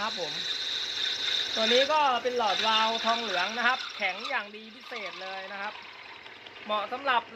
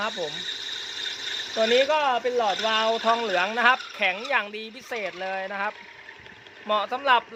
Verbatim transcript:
ครับผมตัวนี้ก็เป็นหลอดวาล์วทองเหลืองนะครับแข็งอย่างดีพิเศษเลยนะครับเหมาะสำหรับ